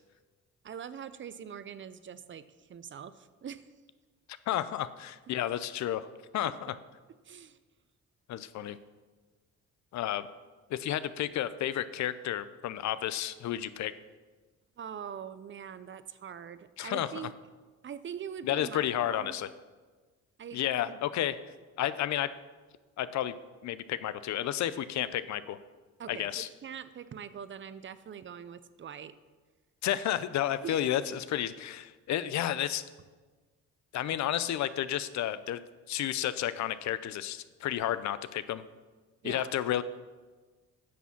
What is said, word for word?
I love how Tracy Morgan is just like himself. Yeah, that's true. That's funny. Uh, if you had to pick a favorite character from The Office, who would you pick? Oh man, that's hard. I think I think it would That be is pretty hard, Michael. honestly. I Yeah, okay. I, I mean, I, I'd probably maybe pick Michael too. Let's say if we can't pick Michael, I okay, if guess. you can't pick Michael, then I'm definitely going with Dwight. No, I feel you. That's that's pretty. It, yeah, that's. I mean, honestly, like they're just uh, they're two such iconic characters. It's pretty hard not to pick them. You'd Yeah. have to really